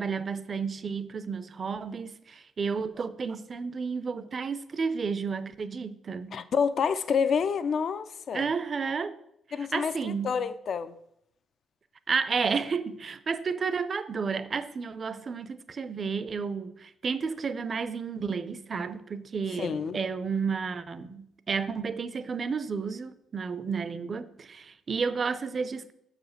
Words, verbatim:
trabalhar bastante para os meus hobbies. Eu tô pensando em voltar a escrever, Ju, acredita? Voltar a escrever? Nossa! Aham. Temos uma escritora, Assim, então. ah, é, uma escritora amadora. Assim, eu gosto muito de escrever. Eu tento escrever mais em inglês, sabe? Porque Sim. é uma é a competência que eu menos uso na, na língua. E eu gosto, às vezes, de